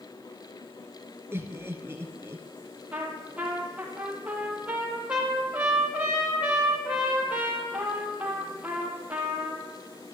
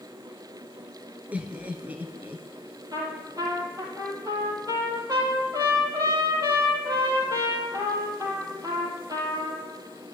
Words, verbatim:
(no speech)